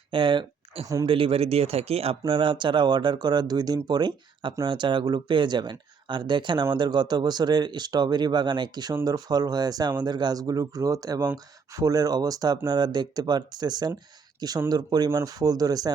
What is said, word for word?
Home delivery দিয়ে থাকি। আপনারা চারা অর্ডার করার দুই দিন পরেই আপনারা চারাগুলো পেয়ে যাবেন। আর দেখেন আমাদের গত বছরের স্ট্রবেরি বাগানে কি সুন্দর ফল হয়েছে। আমাদের গাছগুলোর গ্রোথ এবং ফুলের অবস্থা আপনারা দেখতে পাচ্ছেন, কি সুন্দর পরিমাণ ফুল ধরেছে।